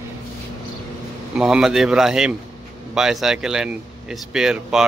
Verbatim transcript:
Mohammad Ibrahim bicycle and spare part